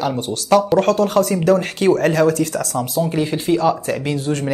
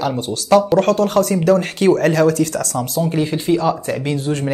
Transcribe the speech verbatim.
المتوسطه. نروحوا طول خوتي نبداو نحكيو على الهواتف تاع سامسونج اللي في الفئه تاع بين زوج